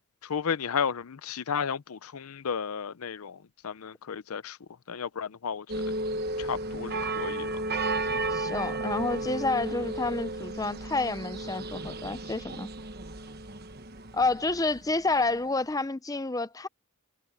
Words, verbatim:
除非你还有什么其他想补充的内容，咱们可以再说。但要不然的话，我觉得差不多是可以了。行，然后接下来就是他们组装太阳门线索核断，这什么？呃，就是接下来如果他们进入了太